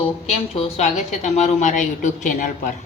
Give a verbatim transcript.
તો કેમ છો? સ્વાગત છે તમારું મારા યુટ્યુબ ચેનલ પર।